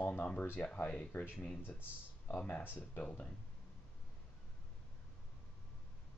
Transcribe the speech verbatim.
small numbers yet high acreage means it's a massive building.